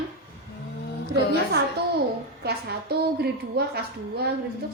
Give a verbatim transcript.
grade-nya satu, kelas satu, grade dua, kelas dua, grade itu